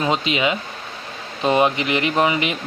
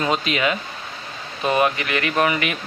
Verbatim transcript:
होती है तो ऑक्सिलरी बॉन्डिंग